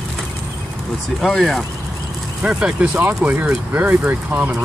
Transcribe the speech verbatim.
Let's see. Oh yeah. Matter of fact, this aqua here is very, very common